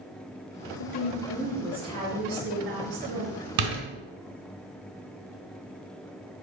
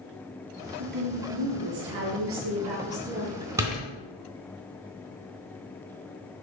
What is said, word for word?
How do you say that was good?